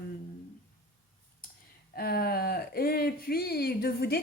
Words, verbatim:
euh, et puis de vous détendre.